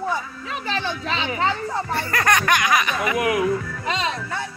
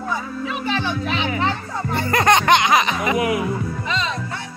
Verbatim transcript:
What? You don't got no job. How you talking about?